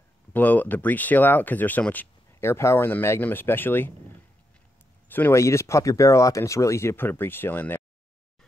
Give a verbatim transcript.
blow the breech seal out because there's so much air power in the Magnum especially. So anyway, you just pop your barrel off and it's real easy to put a breech seal in there.